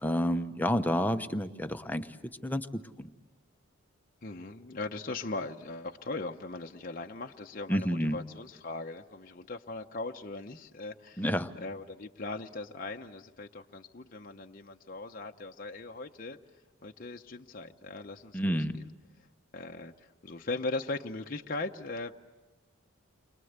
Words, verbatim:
Ähm, ja, und da habe ich gemerkt: „Ja doch, eigentlich würde es mir ganz gut tun.“ Mhm. Ja, das ist doch schon mal, äh, auch toll, auch wenn man das nicht alleine macht. Das ist ja auch mal 'ne Mhm. Motivationsfrage, ne? Komme ich runter von der Couch oder nicht? Äh, Ja. äh, oder wie plane ich das ein? Und das ist vielleicht auch ganz gut, wenn man dann jemand zu Hause hat, der auch sagt: „Ey, heute heute ist Gymzeit, ja, lass uns Mhm. losgehen.“ Äh, insofern wäre das vielleicht 'ne Möglichkeit, äh